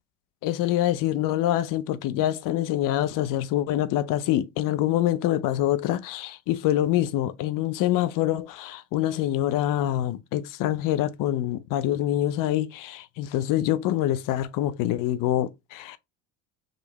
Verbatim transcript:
Eso le iba a decir, no lo hacen porque ya están enseñados a hacer su buena plata así. En algún momento me pasó otra y fue lo mismo. En un semáforo, una señora extranjera con varios niños ahí. Entonces yo por molestar como que le digo,